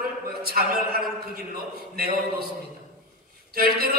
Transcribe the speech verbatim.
자멸하는 그 길로 내어놓습니다. 절대로